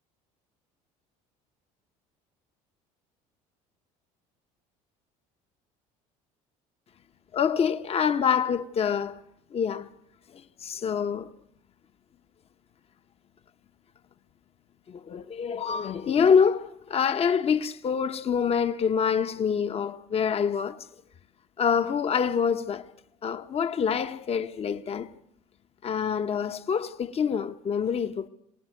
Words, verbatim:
Okay, I'm back with the yeah. So you know, uh, every big sports moment reminds me of where I was, uh, who I was with, uh, what life felt like then, and uh, sports became a memory book.